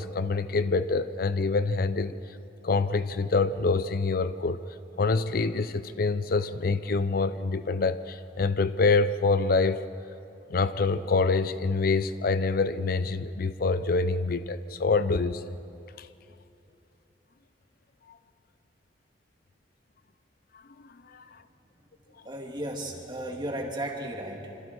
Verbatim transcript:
communicate better, and even handle conflicts without losing your cool. Honestly, these experiences make you more independent and prepared for life after college in ways I never imagined before joining B Tech. So, what do you say? Uh, yes, uh, you're exactly right.